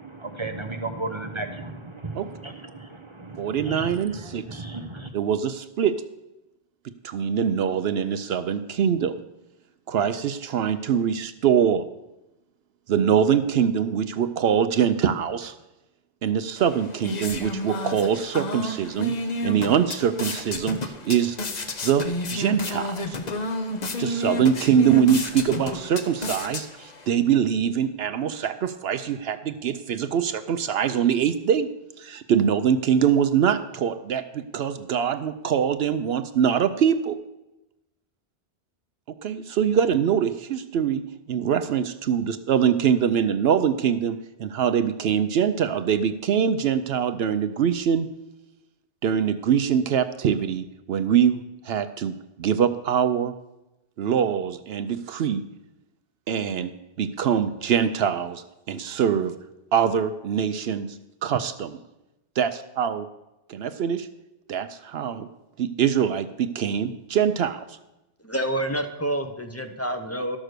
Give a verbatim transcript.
Okay, then we're going to go to the next one. Okay. forty-nine and six, there was a split between the northern and the southern kingdom. Christ is trying to restore the northern kingdom, which were called Gentiles, and the southern kingdom, which were called circumcision, and the uncircumcision is the Gentiles. The southern kingdom, when you speak about circumcised, they believe in animal sacrifice. You had to get physical circumcised on the eighth day. The northern kingdom was not taught that because God would call them once not a people. Okay, so you got to know the history in reference to the southern kingdom and the northern kingdom and how they became Gentile. They became Gentile during the Grecian, during the Grecian captivity, when we had to give up our laws and decree and become Gentiles and serve other nations' custom. That's how, can I finish? That's how the Israelites became Gentiles. They were not called the Gentiles, no.